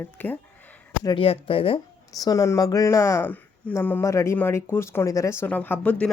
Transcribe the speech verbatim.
ಅದಕ್ಕೆ ರೆಡಿ ಆಗ್ತಾಯಿದೆ. ಸೊ ನನ್ನ ಮಗಳನ್ನ ನಮ್ಮಮ್ಮ ರೆಡಿ ಮಾಡಿ ಕೂರಿಸ್ಕೊಂಡಿದ್ದಾರೆ. ಸೊ ನಾವು ಹಬ್ಬದ ದಿನ